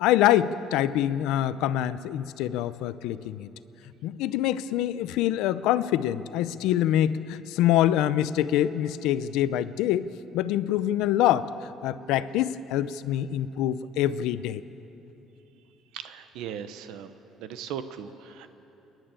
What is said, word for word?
I like typing uh, commands instead of uh, clicking it. It makes me feel uh, confident. I still make small uh, mistake, mistakes day by day, but improving a lot. Uh, practice helps me improve every day. Yes, uh, that is so true.